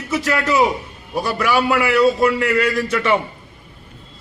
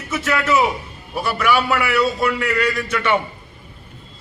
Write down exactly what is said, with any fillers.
సిగ్గుచేటు ఒక బ్రాహ్మణ యువకుడిని వేధించటం